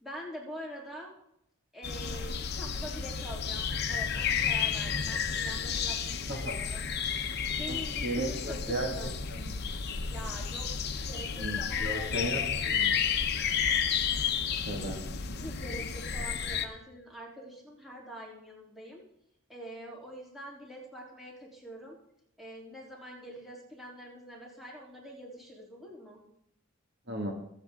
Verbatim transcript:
Ben de bu arada eee İstanbul'a bilet alacağım. Evet, ona karar verdim. Ben planlarımı yapmayı seviyorum. Senin ilgili bir soru. Ya yok, gerekli falan. Çok gerekli falan. Ben senin arkadaşınım, her daim yanındayım. Eee, o yüzden bilet bakmaya kaçıyorum. Eee, ne zaman geleceğiz, planlarımız ne vesaire onları da yazışırız, olur mu? Tamam.